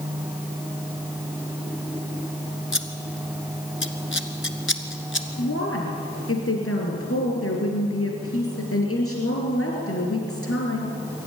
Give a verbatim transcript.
Why? If they've found a pole, there wouldn't be a piece an inch long left in a week's time.